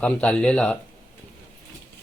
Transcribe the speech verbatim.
काम चाललेला